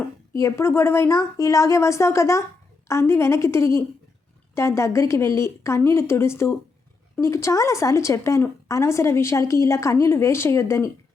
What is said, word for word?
ఎప్పుడు గొడవైనా ఇలాగే వస్తావు కదా అంది వెనక్కి తిరిగి. తన దగ్గరికి వెళ్ళి కన్నీళ్ళు తుడుస్తూ, నీకు చాలాసార్లు చెప్పాను అనవసర విషయాలకి ఇలా కన్నీళ్ళు వేస్ట్ చేయొద్దని.